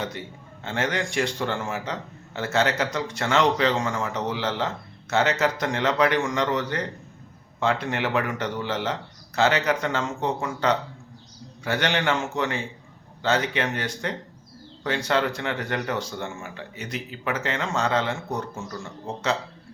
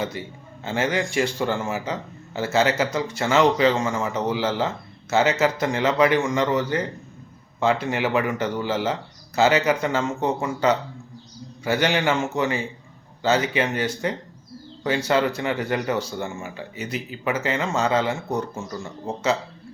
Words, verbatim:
అనేది చేస్తారు అనమాట. అది కార్యకర్తలకు చాలా ఉపయోగం అన్నమాట. ఊళ్ళల్లో కార్యకర్త నిలబడి ఉన్న రోజే పార్టీ నిలబడి ఉంటుంది. ఊళ్ళల్లో కార్యకర్త నమ్ముకోకుండా ప్రజల్ని నమ్ముకొని రాజకీయం చేస్తే పోయినసారి వచ్చిన రిజల్టే వస్తుంది అనమాట. ఇది ఇప్పటికైనా మారాలని కోరుకుంటున్నా. ఒక్క